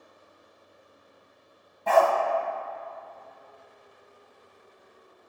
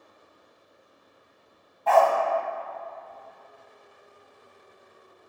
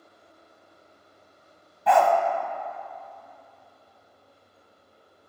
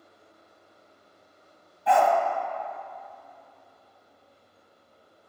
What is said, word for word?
(no speech)